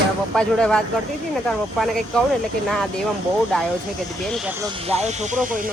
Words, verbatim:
પપ્પા જોડે વાત કરતી હતી ને તારા પપ્પાને કંઈક કહું ને એટલે કે ના દેવામાં બહુ ડાયો છે કે બેન કે આટલો ડાયો છોકરો કોઈનો